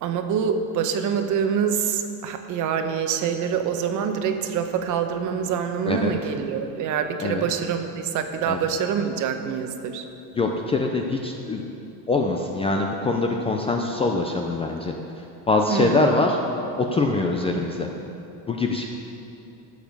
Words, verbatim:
Ama bu başaramadığımız ha yani şeyleri o zaman direkt rafa kaldırmamız anlamına mı Evet. geliyor? Eğer bir kere Evet. başaramadıysak bir daha Evet. başaramayacak mıyızdır? Yok, bir kere de hiç ı olmasın. Yani bu konuda bir konsensusa ulaşalım bence. Bazı şeyler Hımm. var, oturmuyor üzerimize. Bu gibi ş